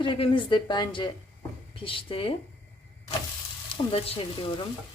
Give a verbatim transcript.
Grevimiz de bence pişti. Bunu da çeviriyorum.